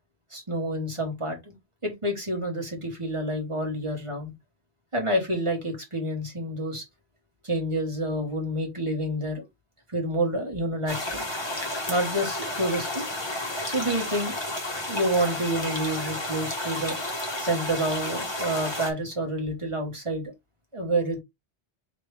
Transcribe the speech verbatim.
snow in some part. It makes you know the city feel alive all year round, and I feel like experiencing those changes uh, would make living there feel more uh, you know natural, not just touristic. So, do you think you want to you know live close to the center of uh, Paris or a little outside, where it